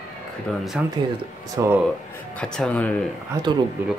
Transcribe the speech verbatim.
그런 상태에서 가창을 하도록 노력